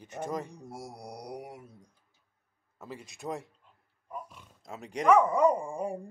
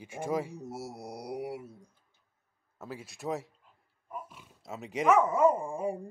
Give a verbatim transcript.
Get your toy. I'm gonna get your toy. I'm gonna get it.